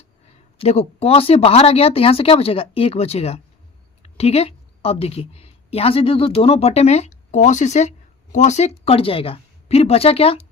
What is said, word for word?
देखो कौ से बाहर आ गया तो यहाँ से क्या बचेगा, एक बचेगा। ठीक है, अब देखिए यहाँ से दो दोनों बटे में कौ से से कौ से कट जाएगा, फिर बचा क्या,